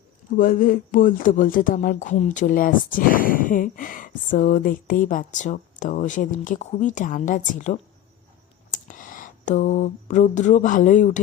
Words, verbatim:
তোমাদের বলতে বলতে তো আমার ঘুম চলে আসছে, সো দেখতেই পাচ্ছ। তো সেদিনকে খুবই ঠান্ডা ছিল, তো রৌদ্র ভালোই উঠে